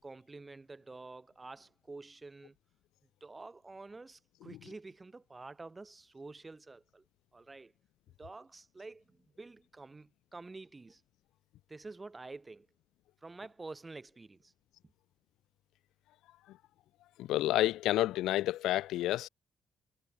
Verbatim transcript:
compliment the dog, ask question. Dog owners quickly become the part of the social circle. All right, dogs like build com- communities. This is what I think from my personal experience. Well, I cannot deny the fact, yes.